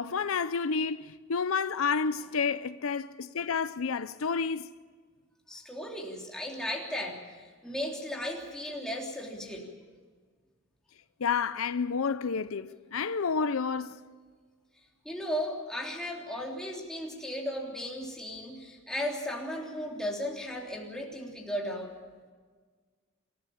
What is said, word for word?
often as you need. Humans aren't sta- sta- status, we are stories. Stories, I like that. Makes life feel less rigid. Yeah, and more creative and more yours. You know, I have always been scared of being seen as someone who doesn't have everything figured out.